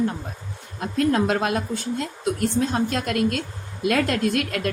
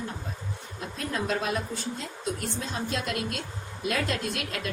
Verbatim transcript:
Number. अब फिर number वाला क्वेश्चन है, तो इसमें हम क्या करेंगे, let the digit at the